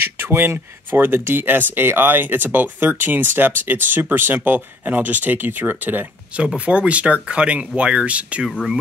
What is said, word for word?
Twin for the D S A I. It's about thirteen steps. It's super simple, and I'll just take you through it today. So before we start cutting wires to remove